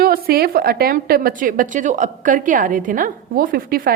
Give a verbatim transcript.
जो safe attempt बच्चे बच्चे जो करके आ रहे थे ना वो फिफ्टी फाइव